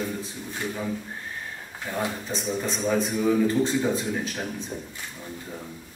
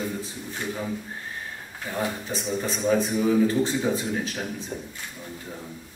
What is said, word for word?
dazu geführt haben, ja, dass wir, dass wir halt so eine Drucksituation entstanden sind. Und, ähm,